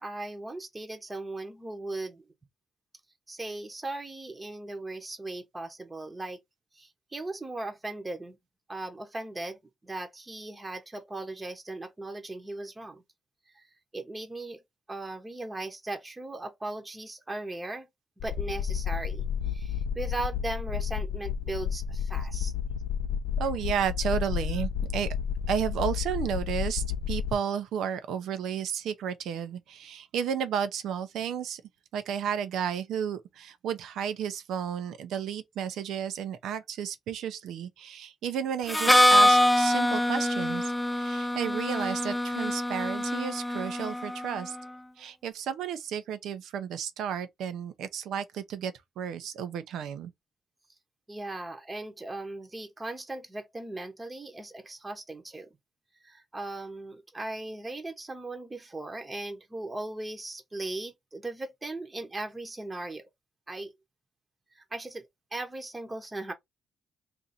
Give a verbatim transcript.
I once dated someone who would say sorry in the worst way possible. Like he was more offended, um, offended that he had to apologize than acknowledging he was wrong. It made me uh, realize that true apologies are rare but necessary. Without them, resentment builds fast. Oh yeah, totally. I I have also noticed people who are overly secretive, even about small things. Like I had a guy who would hide his phone, delete messages, and act suspiciously, even when I just ask simple questions. I realized that transparency is crucial for trust. If someone is secretive from the start, then it's likely to get worse over time. Yeah, and um, the constant victim mentally is exhausting too. Um, I dated someone before and who always played the victim in every scenario. I I should say every single scenario.